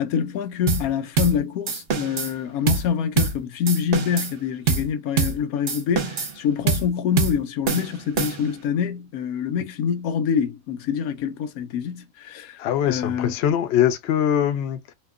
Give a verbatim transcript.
à tel point qu'à la fin de la course, euh, un ancien vainqueur comme Philippe Gilbert, qui a, des, qui a gagné le Paris, le Paris-Roubaix, si on prend son chrono et si on le met sur cette émission de cette année, euh, le mec finit hors délai. Donc c'est dire à quel point ça a été vite. Ah ouais, c'est euh... impressionnant. Et est-ce que...